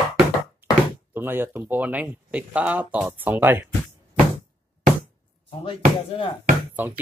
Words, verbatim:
tụi này giờ tụm bò này cái cá tọt xong đây xong đây chia thế nè xong